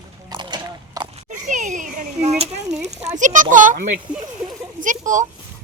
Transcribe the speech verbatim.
Zipo. Zipo.